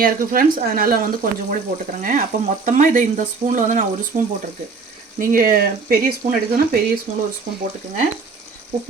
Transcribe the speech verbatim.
இருக்குது ஃப்ரெண்ட்ஸ். அதனால் வந்து கொஞ்சம் கூட போட்டுக்கிறேங்க. அப்போ மொத்தமாக இதை இந்த ஸ்பூனில் வந்து நான் ஒரு ஸ்பூன் போட்டிருக்கு. நீங்கள் பெரிய ஸ்பூன் எடுக்கணும்னா பெரிய ஸ்பூனில் ஒரு ஸ்பூன் போட்டுக்கோங்க. உப்பு